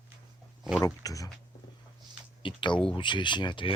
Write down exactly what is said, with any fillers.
얼어붙어서 이따 오후 세 시나 돼야